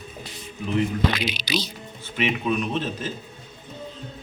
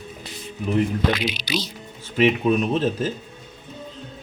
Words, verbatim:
লোইগুলোটাকে একটু স্প্রেড করে নেবো যাতে